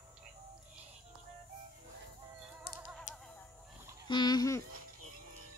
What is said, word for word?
Mm-hmm.